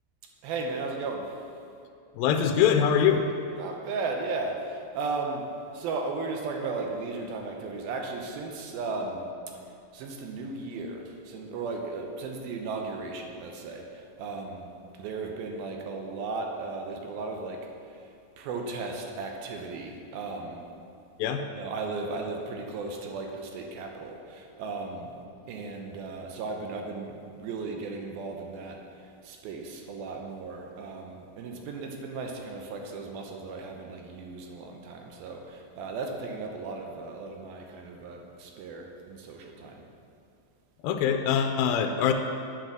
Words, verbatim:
Hey man, how's it going? Life is good. How are you? Not bad, yeah. Um, so we were just talking about like leisure time activities. Actually, since um, since the new year, since or like uh, since the inauguration, let's say, um, there have been like a lot. Uh, there's been a lot of like protest activity. Um, Yeah? you know, I live I live pretty close to like the state capitol, um, and uh, so I've been I've been really getting involved in that space a lot more, um, and it's been it's been nice to kind of flex those muscles that I haven't like used in a long time. So uh, that's been taking up a lot of uh, a lot of my kind of uh, spare and social time. Okay. Uh, uh, are